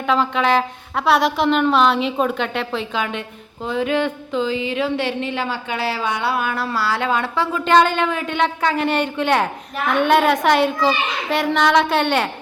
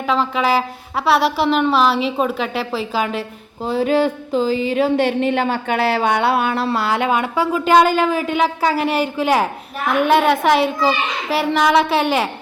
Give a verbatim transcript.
കേട്ടോ മക്കളെ. അപ്പം അതൊക്കെ ഒന്നും വാങ്ങി കൊടുക്കട്ടെ പോയിക്കാണ്ട്. ഒരു തൊയിരും തരുന്നില്ല മക്കളെ. വള വേണം, മാല വേണം. ഇപ്പം കുട്ടികളില്ല വീട്ടിലൊക്കെ അങ്ങനെ ആയിരിക്കും അല്ലേ, നല്ല രസമായിരിക്കും. പെരുന്നാളൊക്കെ അല്ലേ.